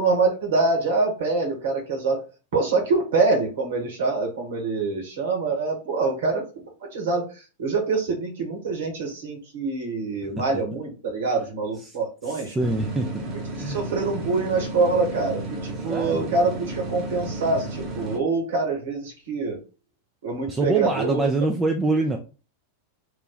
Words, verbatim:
normalidade. Ah, o Pele, o cara que é zoado. Pô, só que o Pele, como ele chama, como ele chama né? Pô, o cara fica traumatizado. Eu já percebi que muita gente, assim, que malha muito, tá ligado? Os malucos fortões, sofreram bullying na escola, cara. E, tipo, é. o cara busca compensar, tipo, ou o cara, às vezes, que... É muito Sou bombado, mas eu não fui bullying, não.